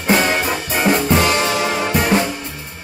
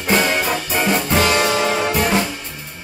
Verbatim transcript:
(no speech)